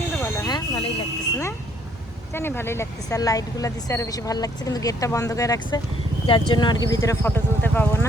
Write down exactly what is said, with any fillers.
কিন্তু বলো হ্যাঁ ভালোই লাগতেছে না জানি ভালোই লাগতেছে আর লাইটগুলো দিচ্ছে আরও বেশি ভালো লাগছে কিন্তু গেটটা বন্ধ করে রাখছে যার জন্য আর কি ভিতরে ফটো তুলতে পাবো না